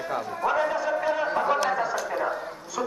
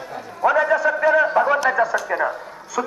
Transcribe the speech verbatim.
कोणाच्या सत्तेनं? भगवंताच्या सत्तेनं.